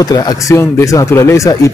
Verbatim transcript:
otra acción de esa naturaleza y